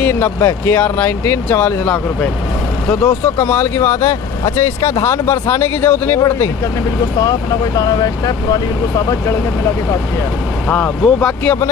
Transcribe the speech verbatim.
नब्बे के are nineteen चवालीस लाख रुपए। तो दोस्तों कमाल की बात है। अच्छा, इसका धान बरसाने की जरूरत नहीं पड़ती, करने बिल्कुल साफ, ना कोई दाना वेस्ट है, पुरानी बिल्कुल साफ, जड़ में मिला के काटती है। हाँ, वो बाकी अपने